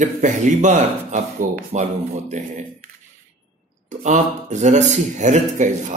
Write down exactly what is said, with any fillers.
जब पहली बार आपको मालूम होते हैं तो आप जरा सी हैरत का इजहार